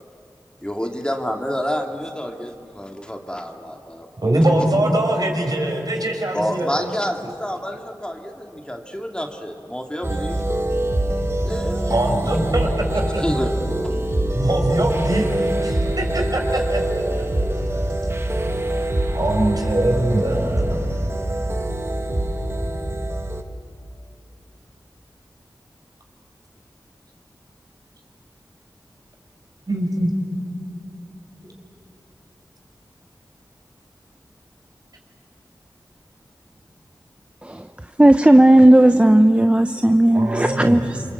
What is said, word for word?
یهو دیدم همه داره همین رو تارگت میکنن گفتم بابا بازار داغه دیگه بکش از زیر من که اصلا اولشم تارگتت میکردم چی بود نقشه؟ مافیا بودی؟ مافیا بودی؟ هانتر بودم بچه من این دو بزنم یه قاسمی هست